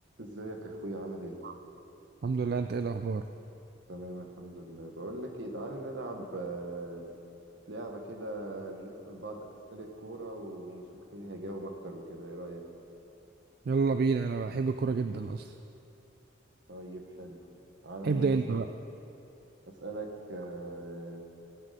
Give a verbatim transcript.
ازيك يا اخويا عامل ايه؟ الحمد لله. انت ايه الاخبار؟ تمام الحمد لله. بقول لك ايه، تعالى نلعب آه، لعبة كده. نسأل بعض أسئلة كورة ونشوف مين هيجاوب أكتر وكده، ايه رأيك؟ يلا بينا، انا بحب الكوره جدا اصلا. طيب حلو. ابدا انت عندي بقى. أسألك آه،